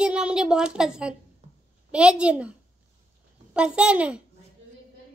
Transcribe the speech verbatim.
देना मुझे बहुत पसंद, भेज देना, पसंद है।